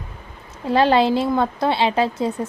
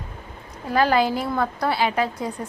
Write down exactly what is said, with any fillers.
ఇలా లైనింగ్ మొత్తం అటాచ్ చేసేసుకోవాలి.